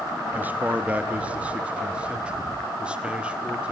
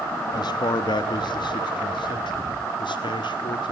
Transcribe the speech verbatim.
As far back as the sixteenth century, the Spanish forces